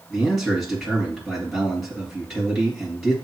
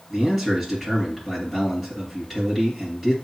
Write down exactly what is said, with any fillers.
The answer is determined by the balance of utility and